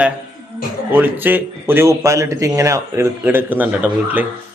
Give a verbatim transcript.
പൊളിച്ച് പുതിയ കുപ്പായിലിട്ടിട്ട് ഇങ്ങനെ എടുക്കുന്നുണ്ട് കേട്ടോ വീട്ടിൽ.